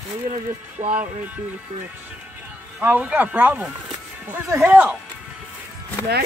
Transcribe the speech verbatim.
We're gonna just plow it right through the switch. Oh, we got a problem. There's a hill. Exactly.